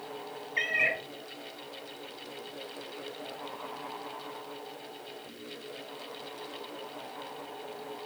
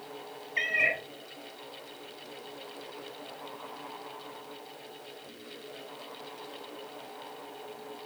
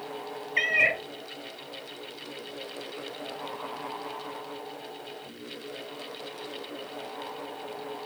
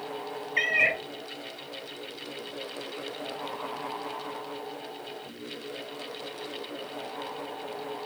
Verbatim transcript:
(no speech)